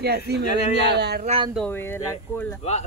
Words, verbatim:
Y así me venía agarrando, ve, de la cola.